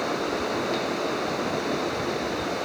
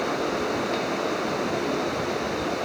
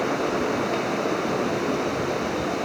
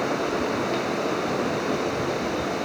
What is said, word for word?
(no speech)